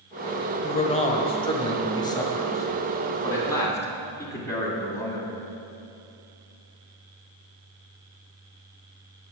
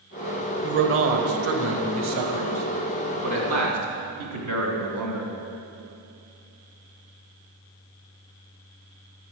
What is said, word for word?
He rode on, struggling with his sufferings, but at last he could bear it no longer.